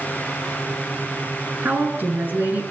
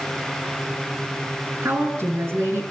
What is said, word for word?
How often does Lady